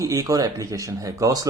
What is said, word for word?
एक और एप्लीकेशन है गॉस्लो